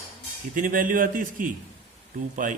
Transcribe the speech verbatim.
कितनी वैल्यू आती है इसकी, टू पाई